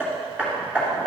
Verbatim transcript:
(no speech)